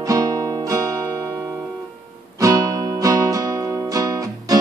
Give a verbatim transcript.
(no speech)